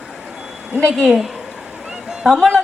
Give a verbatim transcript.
இன்னைக்கு தமிழக